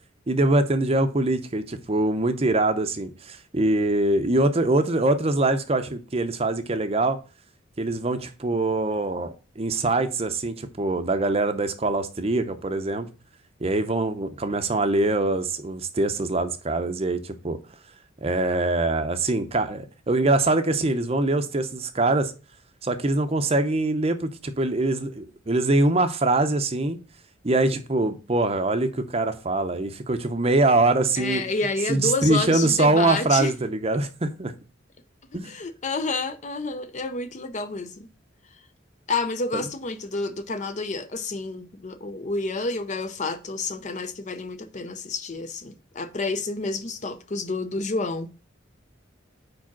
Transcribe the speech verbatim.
e debatendo geopolítica, e, tipo, muito irado, assim. E, e outra, outra, outras lives que eu acho que eles fazem que é legal, que eles vão, tipo, em sites, assim, tipo, da galera da escola austríaca, por exemplo, e aí vão, começam a ler os, os textos lá dos caras, e aí, tipo, é, assim, cara, o engraçado é que, assim, eles vão ler os textos dos caras, só que eles não conseguem ler, porque, tipo, eles, eles leem uma frase, assim, e aí, tipo, porra, olha o que o cara fala. E ficou, tipo, meia hora se, É, e aí é se duas horas destrinchando de só uma frase, tá debate. ligado? Aham, aham, é muito legal mesmo. Ah, mas eu gosto muito do, do canal do Ian, assim, o, o Ian e o Gaio Fato são canais que valem muito a pena assistir, assim, ah, pra esses mesmos tópicos do, do João.